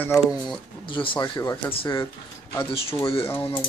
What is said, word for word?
Another one, just like it, like I said, I destroyed it. I don't know